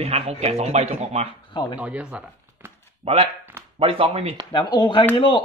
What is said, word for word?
หารของแกะสองใบจงออกมาเข้าเลยต่อเยอะสัตว์อ่ะมาแล้วใบที่สองไม่มีแต่โอ้ใครฮีโร่